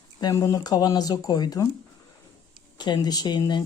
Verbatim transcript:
Ben bunu kavanoza koydum. Kendi şeyinden